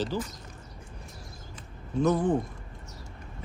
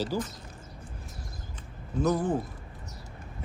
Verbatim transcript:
Нову